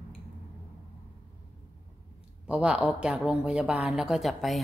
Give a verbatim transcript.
เพราะว่าออกจากโรงพยาบาลแล้วก็จะไป